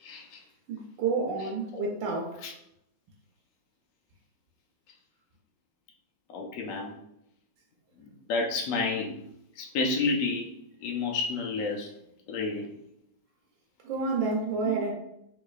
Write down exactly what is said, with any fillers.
go on without. Okay, ma'am. That's my specialty, emotionless reading. Go on then, go ahead.